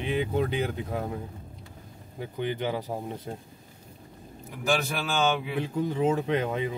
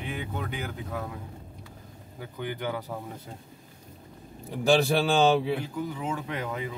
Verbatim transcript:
ये एक और डियर दिखा हमें, देखो ये जा रहा सामने से। दर्शन है आपके, बिल्कुल रोड पे है भाई।